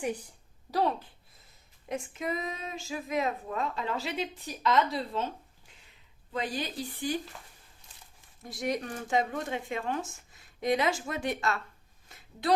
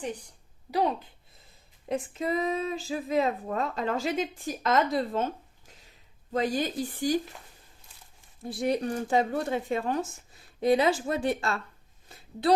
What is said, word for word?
Donc, est-ce que je vais avoir... Alors, j'ai des petits A devant. Vous voyez, ici, j'ai mon tableau de référence. Et là, je vois des A. Donc,